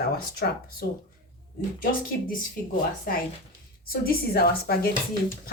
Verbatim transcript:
our strap. So we just keep this figure aside. So this is our spaghetti